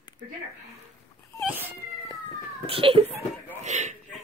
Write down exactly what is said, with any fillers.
For dinner. Jeez.